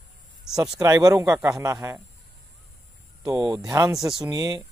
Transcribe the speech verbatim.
सब्सक्राइबरों का कहना है, तो ध्यान से सुनिए।